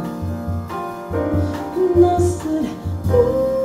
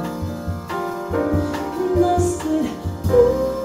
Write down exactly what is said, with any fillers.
lost it.